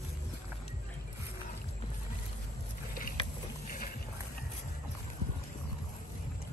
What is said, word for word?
(no speech)